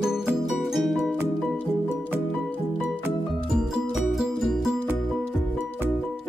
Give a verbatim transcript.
(no speech)